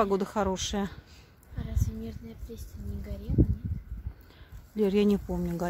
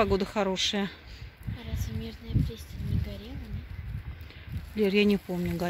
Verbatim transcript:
Погода хорошая. Разве Мирная Пристань не горела? Лер, я не помню, горела.